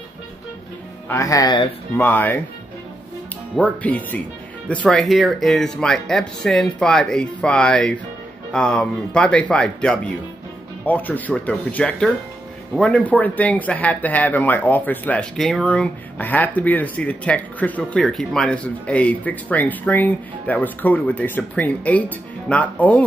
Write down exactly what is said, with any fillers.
I have my work P C. This right here is my Epson five eighty-five um, five eighty-five W ultra short throw projector. One of the important things I have to have in my office slash gaming room, I have to be able to see the text crystal clear. Keep in mind this is a fixed frame screen that was coated with a Supreme eight. Not only